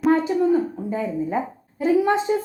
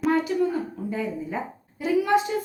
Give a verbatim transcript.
മാറ്റമൊന്നും ഉണ്ടായിരുന്നില്ല. Ring master